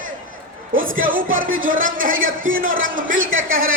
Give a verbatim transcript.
उसके ऊपर भी जो रंग है, ये तीनों रंग मिलके कह रहे